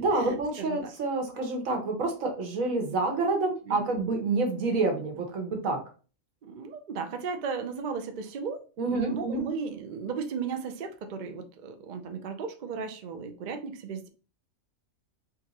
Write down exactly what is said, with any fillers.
Да, вы, Скажем так. получается, скажем так, вы просто жили за городом, а как бы не в деревне, вот как бы так. М, ну да, хотя это называлось это село, Мгм, но мгм. мы, допустим, меня сосед, который вот, э, он там и картошку выращивал, и курятник себе